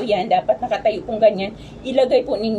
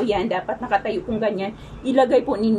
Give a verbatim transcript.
Yan, dapat nakatayo pong ganyan. Ilagay po ninyo